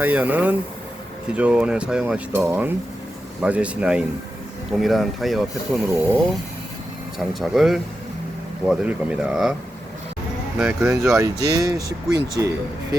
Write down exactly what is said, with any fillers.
타이어는 기존에 사용하시던 마제시 나인 동일한 타이어 패턴으로 장착을 도와드릴 겁니다. 네, 그랜저 아이지 십구 인치